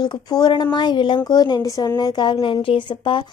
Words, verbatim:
உங்களுக்கு பூரணமாய் விளங்கோர் என்று சொன்னதுக்காக நன்றி ஏசப்பா.